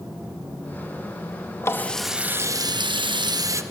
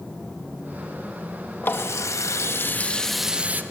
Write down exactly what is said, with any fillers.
(no speech)